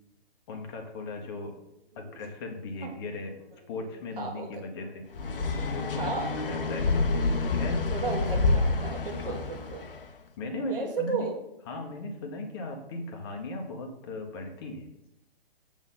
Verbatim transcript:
उनका थोड़ा जो अग्रेसिव बिहेवियर है स्पोर्ट्स में हाँ, होने की ओके। वजह से, वो हाँ, लगता है कि यार थोड़ा उभर के आता है, बिल्कुल, बिल्कुल। मैंने वैसे वैसे सुना तो है, हाँ मैंने सुना है कि आप भी कहानियाँ बहुत पढ़ती हैं।